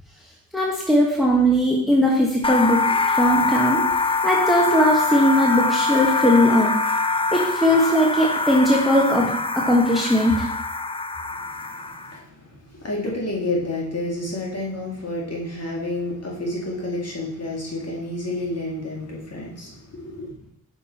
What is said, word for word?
I'm still firmly in the physical bookworm camp. I just love seeing my bookshelf fill up. It feels like a tangible ac- accomplishment. I totally get that. There is a certain comfort in having a physical collection, plus, you can easily lend them to friends.